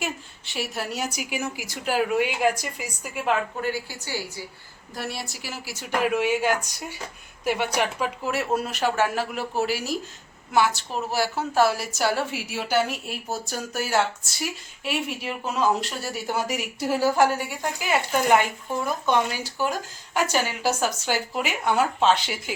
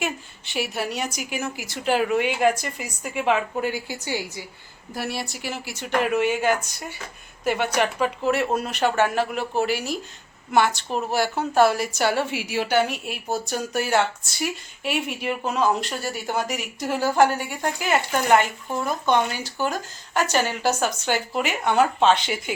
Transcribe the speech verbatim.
সেই ধনিয়া চিকেনও কিছুটা রয়ে গেছে, ফ্রিজ থেকে বার করে রেখেছি। এই যে ধনিয়া চিকেনও কিছুটা রয়ে গেছে। তো এবার চটপট করে অন্য সব রান্নাগুলো করে নিই। মাছ করব এখন। তাহলে চলো ভিডিওটা আমি এই পর্যন্তই রাখছি। এই ভিডিওর কোনো অংশ যদি তোমাদের একটু হলেও ভালো লেগে থাকে একটা লাইক করো, কমেন্ট করো আর চ্যানেলটা সাবস্ক্রাইব করে আমার পাশে থেকে